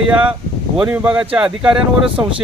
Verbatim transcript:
या वन विभागाच्या अधिकाऱ्यांवरच संशय